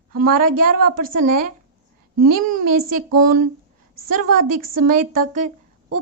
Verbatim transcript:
हमारा ग्यारहवां प्रश्न है, निम्न में से कौन सर्वाधिक समय तक